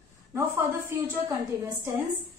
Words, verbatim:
Now for the future continuous tense,